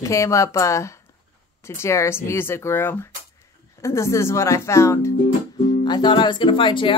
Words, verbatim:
came up uh, to Jared's music room, and this is what I found. I thought I was going to find Jared.